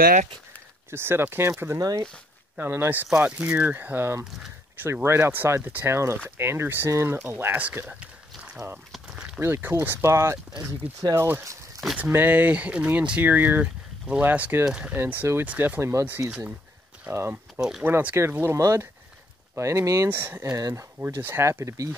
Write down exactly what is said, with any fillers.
Back to set up camp for the night. Found a nice spot here, um, actually right outside the town of Anderson, Alaska. Um, really cool spot. As you can tell, it's May in the interior of Alaska, and so it's definitely mud season. Um, but we're not scared of a little mud by any means, and we're just happy to be